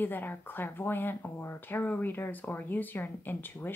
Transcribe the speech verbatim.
that are clairvoyant or tarot readers or use your intuition